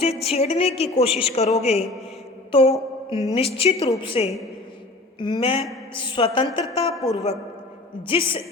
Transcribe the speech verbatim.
से छेड़ने की कोशिश करोगे तो निश्चित रूप से मैं स्वतंत्रता पूर्वक जिस